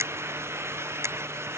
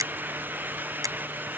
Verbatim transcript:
(no speech)